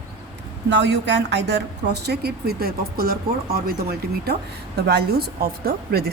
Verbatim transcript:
Now you can either cross check it with the help of color code or with the multimeter the values of the resistance.